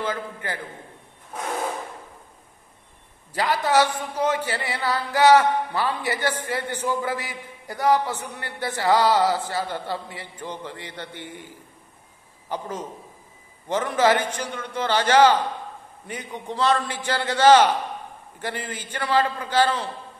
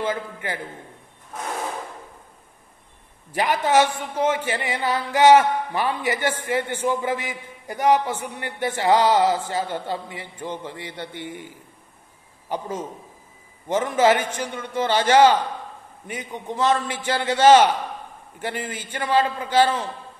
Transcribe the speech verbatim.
వాడు పుట్టాడు. జాతః సుతో ఖ్యనేనాంగా మాం యజస్యేతి సోబ్రవీత్ యదా పశుర్నిర్దశః స్యాదతం యజ్జోపవేదతి. అప్పుడు వరుణుడు హరిశ్చంద్రుడితో, రాజా నీకు కుమారుణ్ణి ఇచ్చాను కదా, ఇక నీవు ఇచ్చిన మాట ప్రకారం